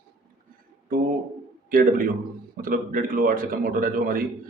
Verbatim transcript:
to के W मतलब डेढ़ किलो वाट से कम मोटर है जो हमारी